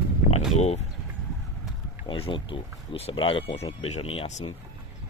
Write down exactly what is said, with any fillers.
mais novo. Conjunto Lúcia Braga, conjunto Benjamin, assim